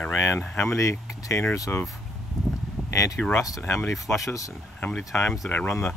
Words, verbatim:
I ran how many containers of anti-rust and how many flushes and how many times did I run the